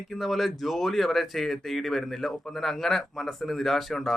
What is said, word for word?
പോലെ ജോലി അവരെ തേടി വരുന്നില്ല. ഒപ്പം തന്നെ അങ്ങനെ മനസ്സിന് നിരാശ ഉണ്ടാകും.